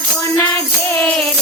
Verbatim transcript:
કોના ઘેર